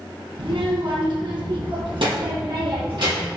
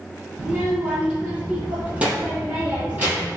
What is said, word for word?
No one could pick up the phone, they asked.